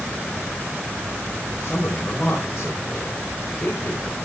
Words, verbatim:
some of the lines of the hatred